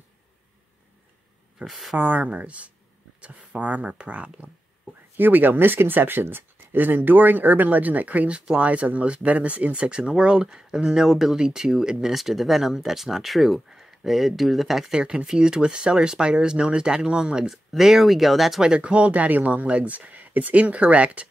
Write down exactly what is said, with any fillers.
For farmers, it's a farmer problem. Here we go. Misconceptions. It is an enduring urban legend that cranes flies are the most venomous insects in the world, have no ability to administer the venom. That's not true. Uh, due to the fact that they are confused with cellar spiders known as daddy longlegs. There we go. That's why they're called daddy longlegs. It's incorrect.